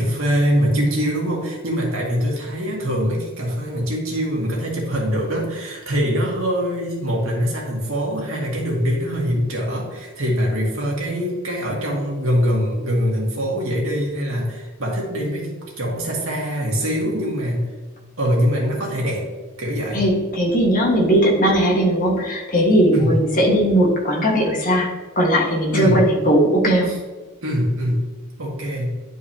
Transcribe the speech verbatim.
cà phê mà chill chill đúng không? Nhưng mà tại vì tôi thấy á, thường mấy cái cà phê mà chill chill mình có thể chụp hình được á, thì nó hơi, một là nó xa thành phố, hai là cái đường đi nó hơi hiểm trở. Thì bà prefer cái cái ở trong gần gần gần gần thành phố dễ đi, hay là bà thích đi mấy cái chỗ xa xa một xíu nhưng mà ờ nhưng mà nó có thể đẹp kiểu vậy? Thế, thế thì nhá, mình đi tận ba ngày hai đêm đúng không? Thế thì Ừ, mình sẽ đi một quán cà phê ở xa, còn lại thì mình ừ, chơi quanh thành phố, ok không? ừ, ừ. Ok.